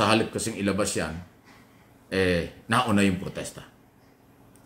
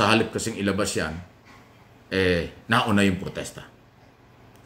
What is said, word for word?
Sa halip kasing ilabas yan, eh, nauna yung protesta.